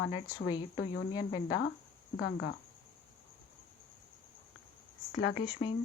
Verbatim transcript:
on its way to union with the Ganga. Sluggish means